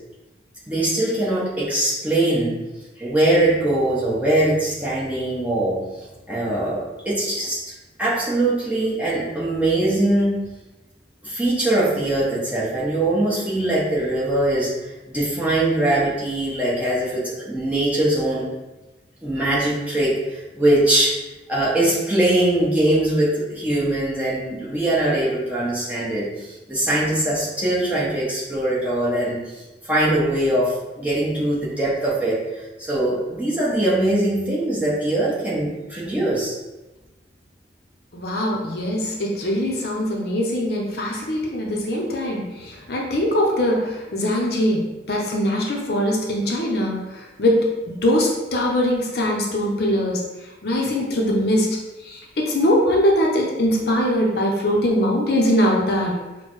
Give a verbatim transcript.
They still cannot explain where it goes or where it's standing, or uh, it's just absolutely an amazing feature of the earth itself, and you almost feel like the river is defying gravity, like as if it's nature's own magic trick, which uh, is playing games with humans, and we are not able to understand it. The scientists are still trying to explore it all and find a way of getting to the depth of it. So, these are the amazing things that the earth can produce. Wow, yes, it really sounds amazing and fascinating at the same time. And think of the Zhangjiang, that's a national forest in China, with those towering sandstone pillars rising through the mist. It's no wonder that it's inspired by floating mountains in Avatar.